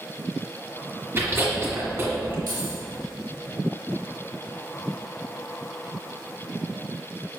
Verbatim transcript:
(no speech)